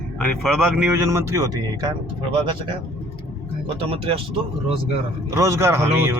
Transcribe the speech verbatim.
आणि फळबाग नियोजन मंत्री होते. काय फळबागाचं काय कोणता मंत्री असतो तो? रोजगार रोजगार हमी